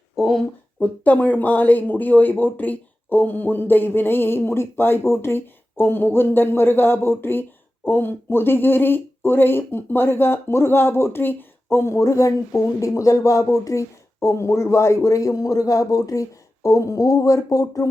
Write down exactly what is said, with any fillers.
ஓம் முத்தமிழ் மாலை முடியோய் போற்றி. ஓம் முந்தை வினையை முடிப்பாய் போற்றி. ஓம் முகுந்தன் மருகா போற்றி. ஓம் முதுகிரி உரை மருகா முருகா போற்றி. ஓம் முருகன் பூண்டி முதல்வா போற்றி. ஓம் முள்வாய் உரையும் முருகா போற்றி. ஓம் மூவர் போற்றும்